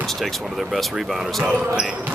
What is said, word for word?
which takes one of their best rebounders out of the paint.